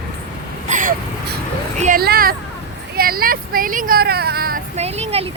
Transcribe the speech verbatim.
ಎಲ್ಲ ಎಲ್ಲ ಸ್ಮೈಲಿಂಗ್ ಅವರು ಸ್ಮೈಲಿಂಗ್ ಅಲ್ಲಿ